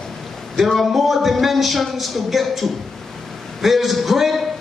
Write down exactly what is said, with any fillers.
There are more dimensions to get to. There's great